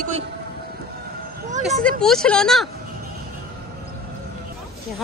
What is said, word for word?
कोई किसी से पूछ लो ना।